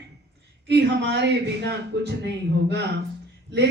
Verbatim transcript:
कि हमारे बिना कुछ नहीं होगा।